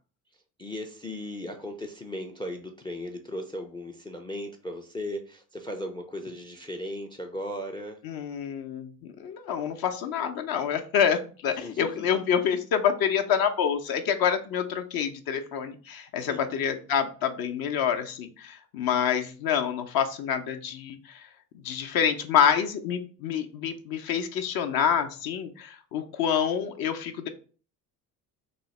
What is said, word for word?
E esse acontecimento aí do trem, ele trouxe algum ensinamento pra você? Você faz alguma coisa de diferente agora? Hum, não, não faço nada não. Eu eu eu vejo se a bateria tá na bolsa. É que agora também eu troquei de telefone, essa Uhum. bateria tá tá bem melhor, assim. Mas não, não faço nada de de diferente, mas me me me me fez questionar, assim, o quão eu fico